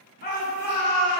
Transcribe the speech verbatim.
(no speech)